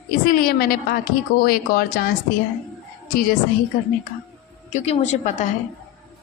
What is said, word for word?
इसीलिए मैंने पाखी को एक और चांस दिया है चीज़ें सही करने का, क्योंकि मुझे पता है